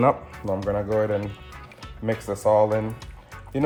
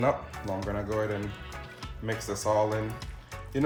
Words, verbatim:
up. Now I'm gonna go ahead and mix this all in.